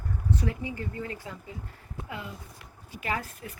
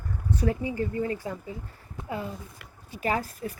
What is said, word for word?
So let me give you an example. Um, gas is